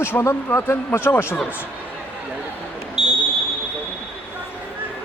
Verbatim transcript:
Konuşmadan zaten maça başladınız.